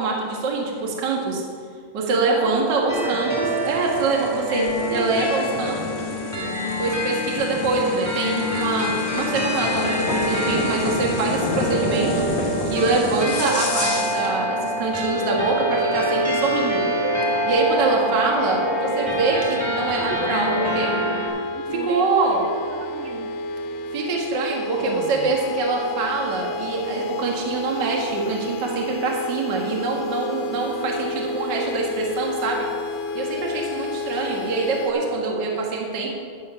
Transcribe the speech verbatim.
formato de sorrir, tipo os cantos. Você levanta os cantos, é, você eleva os cantos. Você pesquisa depois, tem uma, não sei como é o procedimento, mas você faz esse procedimento que levanta a parte da, esses cantinhos da boca para ficar sempre sorrindo. E aí quando ela fala, você vê que não é natural, porque ficou, fica estranho, porque você vê assim, que ela fala e o cantinho não mexe, o cantinho está sempre para cima e não, não, não faz sentido com o resto da expressão, sabe? E eu sempre achei isso muito estranho. E aí depois, quando eu, eu passei um tempo